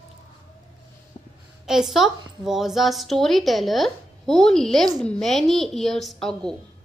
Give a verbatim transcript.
Aesop was a storyteller who lived many years ago.